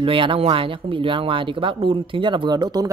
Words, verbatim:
lòe ra ngoài nhé, không bị lòe ra ngoài thì các bác đun thứ nhất là vừa đỡ tốn